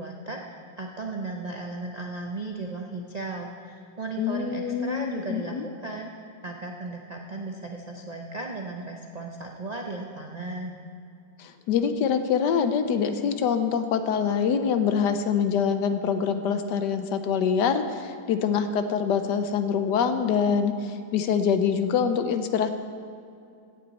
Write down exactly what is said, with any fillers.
buatan atau menambah elemen alami di ruang hijau. Monitoring Hmm, ekstra juga mhm. dilakukan agar pendekatan bisa disesuaikan dengan respons satwa di lapangan. Jadi kira-kira ada tidak sih contoh kota lain yang berhasil menjalankan program pelestarian satwa liar di tengah keterbatasan ruang dan bisa jadi juga untuk inspirasi